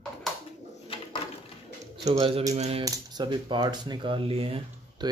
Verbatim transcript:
So guys अभी मैंने सभी पार्ट्स निकाल लिए हैं। तो